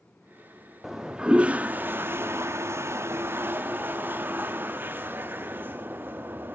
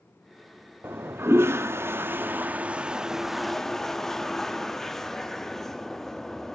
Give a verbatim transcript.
(no speech)